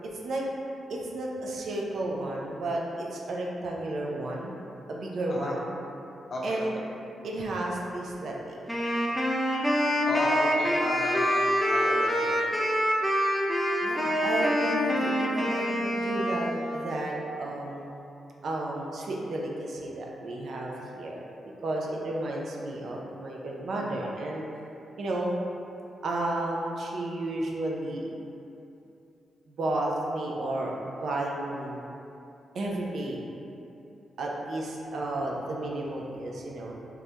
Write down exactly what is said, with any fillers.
It's like it's not a circle one, but it's a rectangular one, a bigger one, Uh-huh. Okay, and okay. it has this like Oh, okay. I I already get it. yeah, I when I when I do that that um um sweet delicacy that we have here because it reminds me of my grandmother and you know um she usually bought me or buy me every day at least uh the minimum is you know